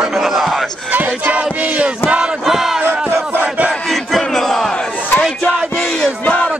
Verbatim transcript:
Criminalized. H I V is not a crime. Let the fight back decriminalized. H I V is not a